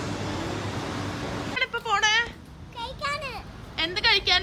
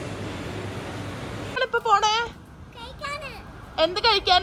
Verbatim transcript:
ഇപ്പൊ പോണേ എന്ത് കഴിക്കാൻ?